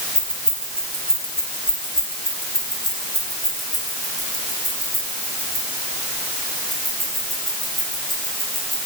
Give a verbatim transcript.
(no speech)